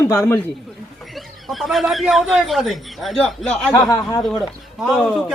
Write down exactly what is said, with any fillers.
ભારમલજી તો તમે લાટી આવો તો એક વાર દે જો લો આ હા હા હા તો